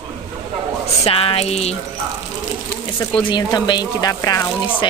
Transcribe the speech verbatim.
sai. Essa cozinha também que dá pra Unicef.